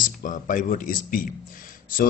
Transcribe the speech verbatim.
uh, pivot is P. So